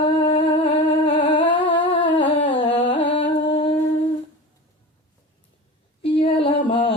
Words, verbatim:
Yalama